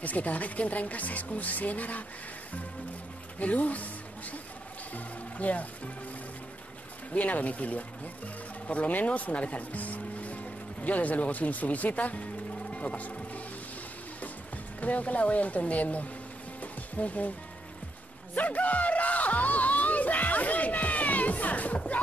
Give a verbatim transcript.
Es que cada vez que entra en casa es como si se llenara de luz, no sé. Ya. Yeah. Viene a domicilio, ¿eh? Por lo menos una vez al mes. Yo, desde luego, sin su visita, no paso. Creo que la voy entendiendo. Uh-huh. ¡Socorro! ¡Déjame!